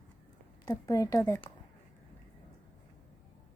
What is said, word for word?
তারপর এটা দেখো,